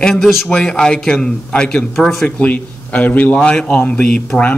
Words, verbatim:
And this way I can, I can perfectly uh, rely on the parameters